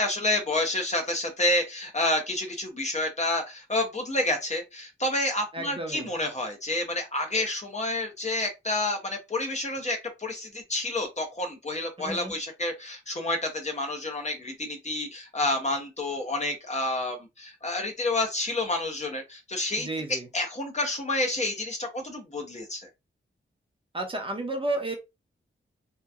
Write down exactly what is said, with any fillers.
আসলে বয়সের সাথে, সাথে আ কিছু, কিছু বিষয়টা আ বদলে গেছে। তবে আপনার কি একদমই। মনে হয় যে মানে আগের সময়ের যে একটা মানে পরিবেশেরও যে একটা পরিস্থিতি ছিল তখন পহেলা হু, পহেলা হু। বৈশাখের সময়টাতে যে মানুষজন অনেক রীতিনীতি আ মানত, অনেক আম আ রীতি-রেওয়াজ ছিল মানুষজনের। তো সেই জি, থেকে জি। এখনকার সময়ে এসে এই জিনিসটা কতটুক বদলিয়েছে? আচ্ছা আমি বলব এ